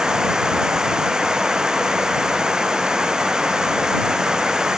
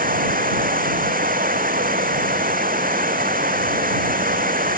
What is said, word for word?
(no speech)